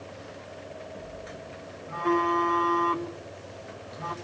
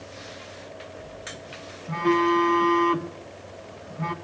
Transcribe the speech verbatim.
(no speech)